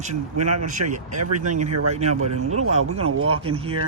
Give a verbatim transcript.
We're not going to show you everything in here right now, but in a little while we're going to walk in here